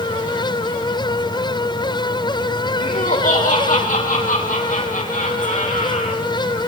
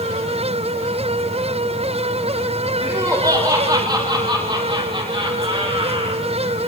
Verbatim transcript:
(no speech)